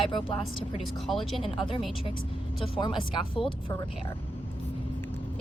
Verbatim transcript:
fibroblasts to produce collagen and other matrix to form a scaffold for repair.